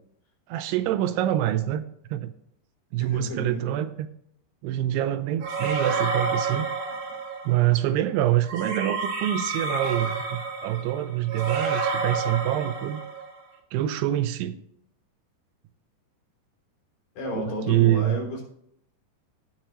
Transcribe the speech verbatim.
Achei que ela gostava mais, né? De música eletrônica. Hoje em dia ela nem, nem gosta tanto assim. Mas foi bem legal. Acho que foi mais legal por conhecer lá o Autódromo de Interlagos, ficar em São Paulo, tudo, que o show em si. É, o autódromo lá Porque eu gostei.